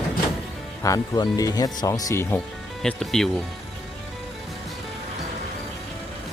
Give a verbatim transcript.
ฐานทวน ดี เอช สองสี่หก เอช ดับเบิลยู